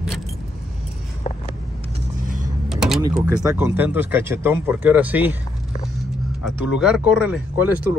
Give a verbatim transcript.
El único que está contento es Cachetón, porque ahora sí, a tu lugar, córrele. ¿Cuál es tu lugar?